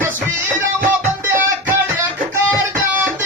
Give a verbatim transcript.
(no speech)